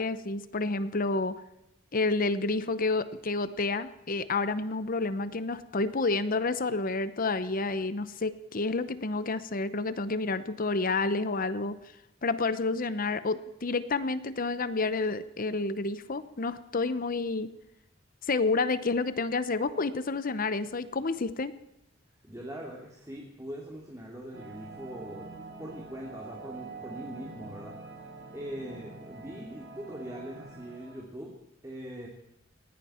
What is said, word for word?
decís, por ejemplo, el del grifo que, go- que gotea, eh, ahora mismo es un problema que no estoy pudiendo resolver todavía y no sé qué es lo que tengo que hacer. Creo que tengo que mirar tutoriales o algo para poder solucionar. O directamente tengo que cambiar el, el grifo. No estoy muy segura de qué es lo que tengo que hacer. ¿Vos pudiste solucionar eso? ¿Y cómo hiciste? Yo la verdad que sí pude solucionar lo del grifo por mi cuenta, o sea, por, por mí mismo, ¿verdad? Eh, vi tutoriales así en YouTube. eh,